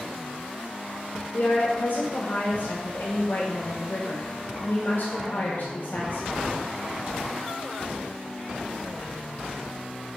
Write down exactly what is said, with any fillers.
We are at present the highest depth of any white man in the river, and we must go higher to be satisfied.